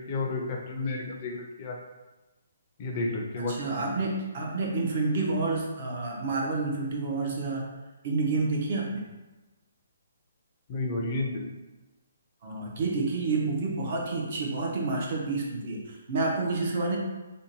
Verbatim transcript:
और captain America देख रखी है, ये देख रखी है बट अच्छा, आपने आपने इन्फिनिटी वॉर्स अ, मार्वल इन्फिनिटी वॉर्स या एंड गेम देखी है आपने? नहीं हो रही है। हाँ, ये देखिए, ये मूवी बहुत ही अच्छी है, बहुत ही मास्टरपीस मूवी है। मैं आपको कुछ इसके बारे